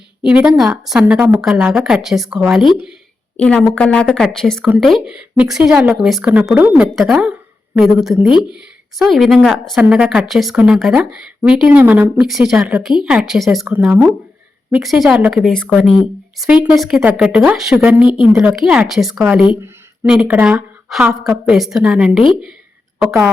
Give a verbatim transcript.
ఈ విధంగా సన్నగా ముక్కల్లాగా కట్ చేసుకోవాలి. ఇలా ముక్కల్లాగా కట్ చేసుకుంటే మిక్సీ జార్లోకి వేసుకున్నప్పుడు మెత్తగా మెదుగుతుంది. సో ఈ విధంగా సన్నగా కట్ చేసుకున్నాం కదా, వీటిని మనం మిక్సీ జార్లోకి యాడ్ చేసేసుకుందాము. మిక్సీ జార్లోకి వేసుకొని స్వీట్నెస్కి తగ్గట్టుగా షుగర్ని ఇందులోకి యాడ్ చేసుకోవాలి. నేను ఇక్కడ హాఫ్ కప్ వేస్తున్నానండి. ఒక